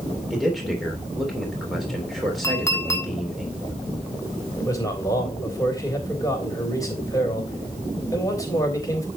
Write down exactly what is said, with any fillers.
A ditch digger, looking at the question short-sightedly, made the evening. It was not long before she had forgotten her recent peril, and once more became